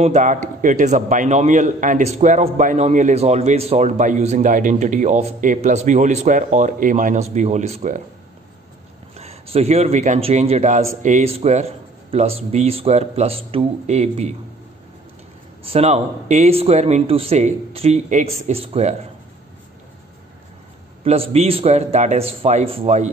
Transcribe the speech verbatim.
that it is a binomial, and square of binomial is always solved by using the identity of a plus b whole square or a minus b whole square. So here we can change it as a square plus b square plus two a b. So now a square means to say three x square plus b square, that is five y